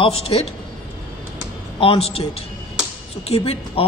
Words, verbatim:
off state, on state. So keep it on.